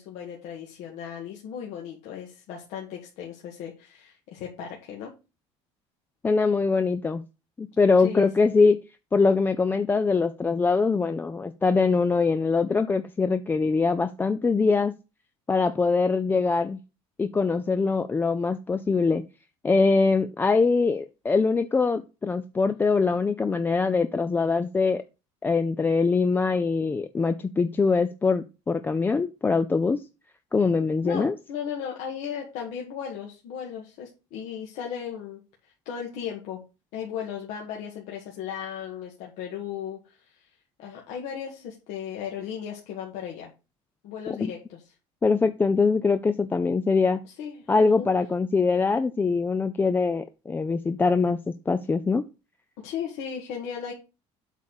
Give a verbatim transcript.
Es un baile tradicional y es muy bonito, es bastante extenso ese, ese parque, ¿no? Suena muy bonito, pero Sí, creo que sí. sí, por lo que me comentas de los traslados, bueno, estar en uno y en el otro, creo que sí requeriría bastantes días para poder llegar y conocerlo lo más posible. Eh, hay el único transporte o la única manera de trasladarse entre Lima y Machu Picchu es por, por camión, por autobús, como me No, mencionas. no, no, no, hay eh, también vuelos, vuelos, es- y salen todo el tiempo. Hay vuelos, van varias empresas, LAN, Star Perú, ajá, hay varias este, aerolíneas que van para allá, vuelos directos. Perfecto, entonces creo que eso también sería Sí, algo ujú. para considerar si uno quiere eh, visitar más espacios, ¿no? Sí, sí, genial.